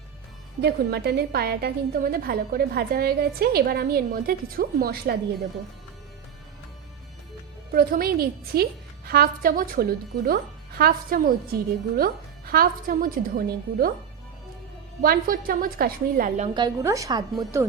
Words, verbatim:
দেখুন মাটনের পায়াটা কিন্তু আমাদের ভালো করে ভাজা হয়ে গেছে। এবার আমি এর মধ্যে কিছু মশলা দিয়ে দেব। প্রথমেই দিচ্ছি হাফ চামচ হলুদ গুঁড়ো, হাফ চামচ জিরে গুঁড়ো, হাফ চামচ ধনে গুঁড়ো, ওয়ান ফোর্থ চামচ কাশ্মীরি লাল লঙ্কার গুঁড়ো, স্বাদ মতন